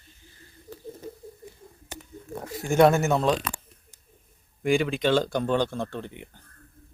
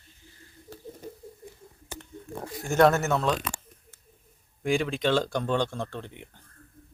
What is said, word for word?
ഇതിലാണ് ഇനി നമ്മൾ വേര് പിടിക്കാനുള്ള കമ്പുകളൊക്കെ നട്ടുപിടിപ്പിക്കുക.